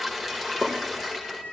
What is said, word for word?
(no speech)